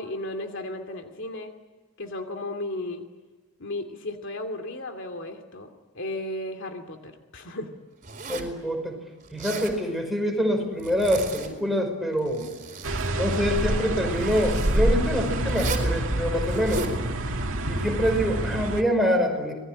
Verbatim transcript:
y no necesariamente en el cine, que son como mi, mi si estoy aburrida veo esto, eh, Harry Potter. Harry Potter, fíjate que yo sí he visto las primeras películas, pero no sé, siempre termino, no he visto las últimas tres, pero más o menos, y siempre digo, ah, voy a maratonear.